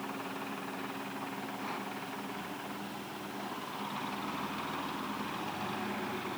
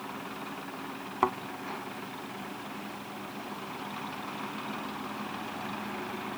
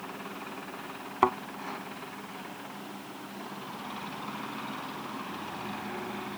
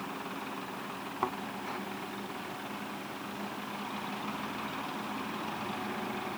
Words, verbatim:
(no speech)